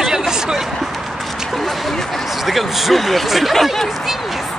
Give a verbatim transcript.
Что такое в джунглях?